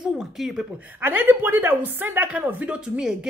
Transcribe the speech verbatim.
will kill you people. And anybody that will send that kind of video to me again,